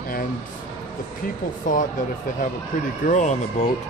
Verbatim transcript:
And the people thought that if they have a pretty girl on the boat,